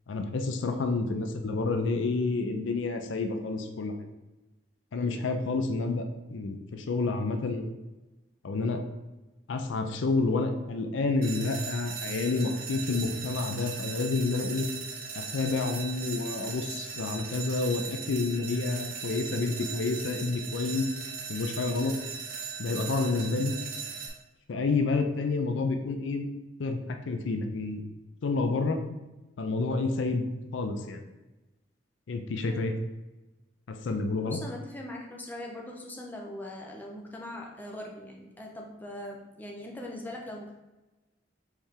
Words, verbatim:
انا بحس الصراحه ان في الناس اللي بره اللي هي ايه الدنيا سايبه خالص في كل حاجه. انا مش حابب خالص ان ابدا في شغل عامه، او ان انا اسعى في شغل وانا قلقان ان لا عيالي محطوطين في المجتمع ده، فانا لازم ان انا ايه اتابعهم وابص على كذا واتاكد ان هي كويسه، بنتي كويسه، ابني كويس، مفيهوش حاجه غلط. ده يبقى طبعا بالنسبه لي في اي بلد تاني الموضوع بيكون ايه تقدر تتحكم فيه، لكن طول لو بره فالموضوع ايه سايب خالص يعني. انت شايفه ايه؟ حاسه اللي بيقولوا بص، غلط؟ انا اتفق معاك في نفس رايك برضو، خصوصا لو لو مجتمع آه، غربي يعني. آه، طب آه، يعني انت بالنسبه لك لو